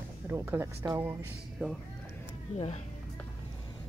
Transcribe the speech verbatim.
I don't collect Star Wars, so yeah.